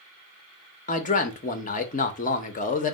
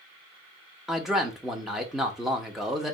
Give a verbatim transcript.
I dreamt one night not long ago that